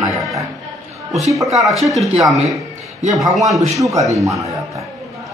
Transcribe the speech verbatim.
माना जाता है। उसी प्रकार अक्षय तृतीया में यह भगवान विष्णु का दिन माना जाता है।